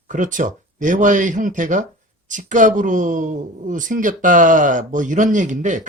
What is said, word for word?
그렇죠. 외화의 형태가 직각으로 생겼다 뭐 이런 얘기인데